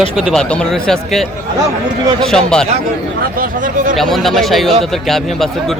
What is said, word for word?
বৃহস্পতিবার তোমরা রয়েছে আজকে সোমবার। কেমন দামে শাহী জাতের গাভী বাছুর